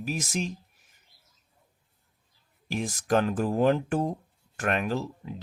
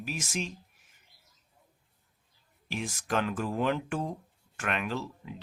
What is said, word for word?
B C is congruent to triangle